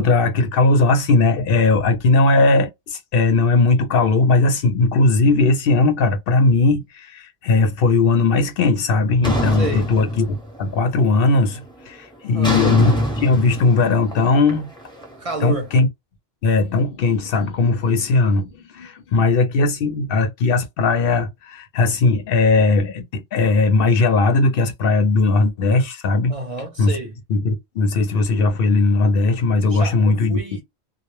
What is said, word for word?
Contra aquele calorzão, assim, né? É, aqui não é, é, não é muito calor, mas assim, inclusive esse ano, cara, para mim é, foi o ano mais quente, sabe? Então, eu Sei. tô aqui há quatro anos e Ah, eu nunca tinha visto um verão tão, tão calor. quente, é, tão quente, sabe? Como foi esse ano. Mas aqui, assim, aqui as praias, assim, é, é mais gelada do que as praias do Nordeste, sabe? Aham, Não sei, sei. se- não sei se você já foi ali no Nordeste, mas eu gosto Já, eu muito de... fui.